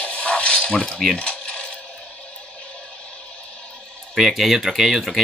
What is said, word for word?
Muerto, bien. Pero aquí hay otro, aquí hay otro, aquí hay